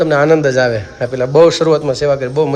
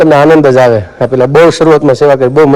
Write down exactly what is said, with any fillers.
તમને આનંદ જ આવે. પેલા બહુ શરૂઆતમાં સેવા કરી, બહુ